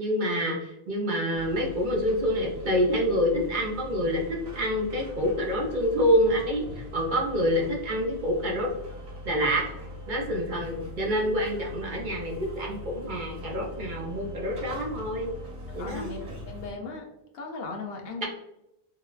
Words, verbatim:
Nhưng mà nhưng mà mấy củ mà suông suông này tùy theo người thích ăn, có người là thích ăn cái củ cà rốt suông suông ấy, còn có người là thích ăn cái củ cà rốt Đà Lạt nó sừng sừng, cho nên quan trọng là ở nhà này thích ăn củ hà cà rốt nào mua cà rốt đó thôi. Nó làm em em mềm á, có cái loại nào mà ăn